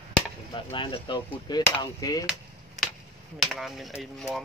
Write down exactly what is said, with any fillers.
bạn lan là tàu cút kế tao kế mình làm mình ấy mò